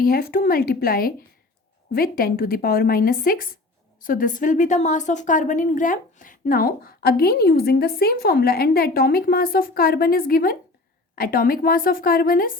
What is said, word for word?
we have to multiply with ten to the power minus six. So this will be the mass of carbon in gram. Now again using the same formula, and the atomic mass of carbon is given. Atomic mass of carbon is